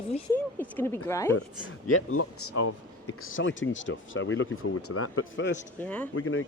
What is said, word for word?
Everything? It's going to be great. Yeah, lots of exciting stuff. So we're looking forward to that. But first, yeah. we're going to